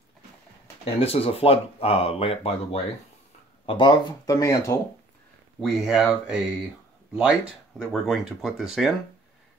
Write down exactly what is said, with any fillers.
And this is a flood uh, lamp, by the way. Above the mantle, we have a light that we're going to put this in.